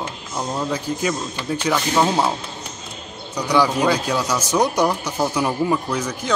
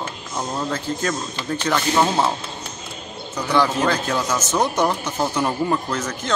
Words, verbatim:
A lona daqui quebrou, então tem que tirar aqui pra arrumar, ó. Essa travinha daqui, ela tá solta, ó. Tá faltando alguma coisa aqui, ó.